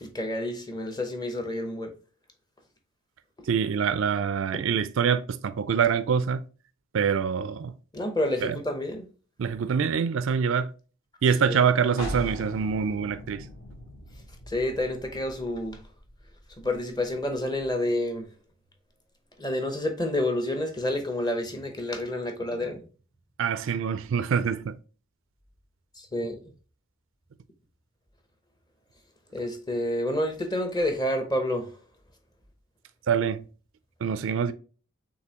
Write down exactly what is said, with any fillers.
Y cagadísima, o sea, sí me hizo reír un buen. Sí, y la, la, y la historia pues tampoco es la gran cosa, pero... No, pero la ejecutan bien. La ejecutan bien, eh, la saben llevar. Y esta chava, Carla Sousa, me dice, es una muy, muy buena actriz. Sí, también está cagado su, su participación cuando sale en la de... La de No se aceptan devoluciones, que sale como la vecina que le arreglan la coladera. Ah, sí, bueno, esta. Sí. Este, bueno, yo te tengo que dejar, Pablo. Sale, pues nos seguimos